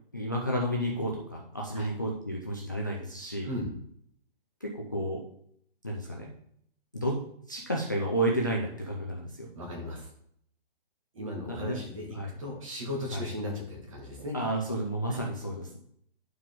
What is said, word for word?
今から飲みに行こうとか、遊びに行こうっていう気持ちになれないですし、うん。結構こう、なんですかね、どっちかしか今終えてないなっていう感覚なんですよ。わかります。今のおなんかね話でいはい、くと、仕事中はい。心になっちゃってるって感じですね。ああ、そうです。もうまさにそうです。